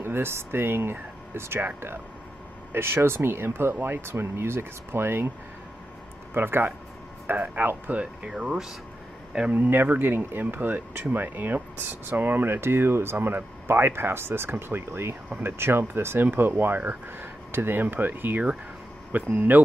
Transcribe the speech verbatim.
this thing is jacked up. It shows me input lights when music is playing, but I've got uh, output errors, and I'm never getting input to my amps. So what I'm going to do is I'm going to bypass this completely. I'm going to jump this input wire to the input here with no